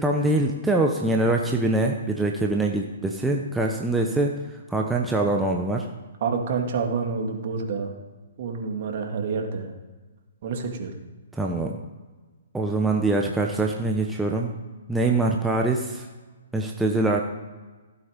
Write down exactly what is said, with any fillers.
tam değil de olsun. Yani rakibine, bir rakibine gitmesi. Karşısında ise Hakan Çalhanoğlu var. Hakan Çalhanoğlu burada. on numara her yerde. Onu seçiyorum. Tamam. O zaman diğer karşılaşmaya geçiyorum. Neymar Paris, Mesut Özil